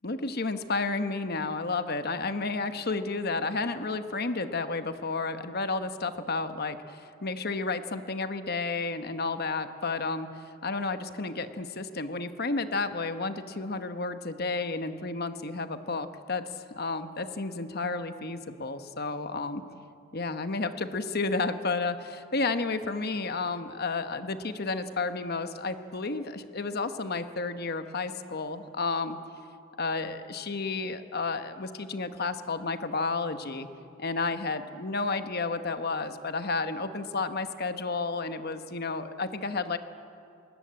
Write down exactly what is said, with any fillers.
Look at you inspiring me now. I love it. I, I may actually do that. I hadn't really framed it that way before. I- I'd read all this stuff about like make sure you write something every day and, and all that, but um, I don't know. I just couldn't get consistent. When you frame it that way, one to two hundred words a day, and in three months you have a book. That's um, that seems entirely feasible. So. Um, Yeah, I may have to pursue that, but uh, but yeah. Anyway, for me, um, uh, uh, the teacher that inspired me most, I believe it was also my third year of high school. Um, uh, she uh, was teaching a class called microbiology, and I had no idea what that was, but I had an open slot in my schedule, and it was, you know, I think I had like